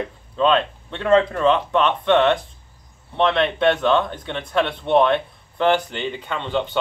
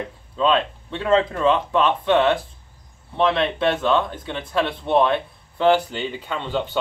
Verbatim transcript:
Right, we're going to open her up, but first, my mate Beza is going to tell us why. Firstly, the camera's upside